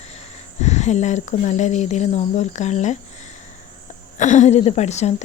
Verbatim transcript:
എല്ലാവർക്കും നല്ല രീതിയിൽ നോമ്പ് നോൽക്കാനുള്ള ഒരിത് പഠിച്ചോൻ